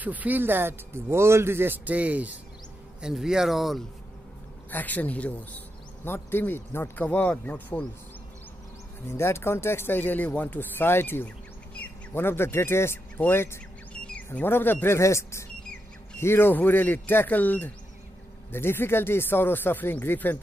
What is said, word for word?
If you feel that the world is a stage and we are all action heroes, not timid, not coward, not fools. And in that context, I really want to cite you, one of the greatest poets and one of the bravest hero who really tackled the difficulties, sorrow, suffering, grief and